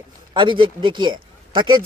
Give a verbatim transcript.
अभी देखिए तके